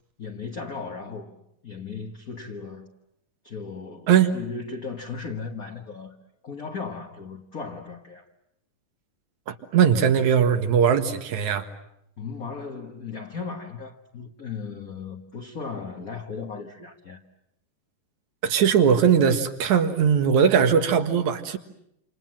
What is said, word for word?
也没驾照，然后也没租车，就就嗯，就就到城市里面买那个公交票啊，就转了转这样。那你在那边你们玩了几天呀？我们玩了两天吧，应该不呃不算来回的话就是两天。其实我和你的看，嗯，我的感受差不多吧。其实。